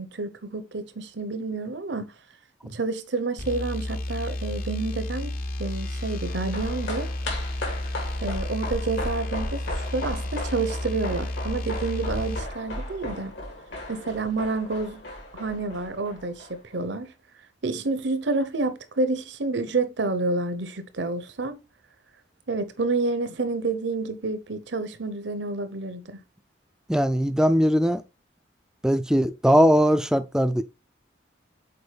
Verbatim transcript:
Türk hukuk geçmişini bilmiyorum ama çalıştırma şeyi varmış. Hatta e, benim dedem e, şeydi, gardiyandı. E, orada cezaevinde suçları aslında çalıştırıyorlar. Ama dediğim gibi ağır işlerde değil de. Mesela marangozhane var, orada iş yapıyorlar. Ve işin üzücü tarafı, yaptıkları iş için bir ücret de alıyorlar, düşük de olsa. Evet, bunun yerine senin dediğin gibi bir çalışma düzeni olabilirdi. Yani idam yerine belki daha ağır şartlarda